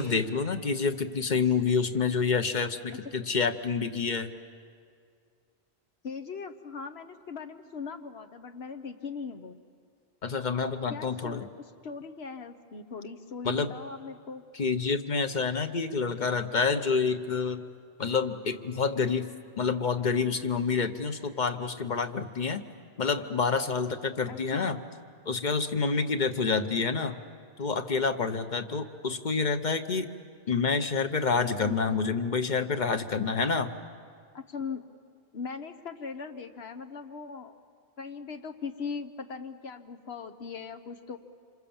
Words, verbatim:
देख लो ना, केजीएफ कितनी सही मूवी है, उसमें जो यश है उसमें कितनी अच्छी एक्टिंग भी की है। केजीएफ, हाँ मैंने उसके बारे में सुना बहुत है बट मैंने देखी नहीं है वो। अच्छा अच्छा, मैं क्या बताता हूँ थोड़ा। स्टोरी क्या है उसकी, थोड़ी स्टोरी मतलब बताओ आप मेरे को। केजीएफ में ऐसा है ना कि एक लड़का रहता है जो एक, मतलब एक बहुत गरीब, मतलब बहुत गरीब उसकी मम्मी रहती है, उसको पाल पोस के बड़ा करती हैं, मतलब बारह साल तक का करती है अच्छा। ना। उसके बाद उसकी मम्मी की डेथ हो जाती है ना, तो वो अकेला पड़ जाता है। तो उसको ये रहता है कि मैं शहर पे राज करना है, मुझे मुंबई शहर पे राज करना है ना। अच्छा म- मैंने इसका ट्रेलर देखा है, मतलब वो कहीं पे तो किसी, पता नहीं क्या गुफा होती है या कुछ तो